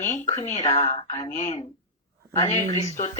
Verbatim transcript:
크니라. 아멘. 만일 그리스도